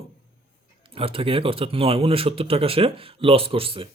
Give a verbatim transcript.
আর থেকে এক অর্থাৎ নয় উনসত্তর টাকা সে লস করছে।